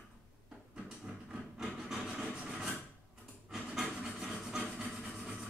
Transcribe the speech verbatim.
(no speech)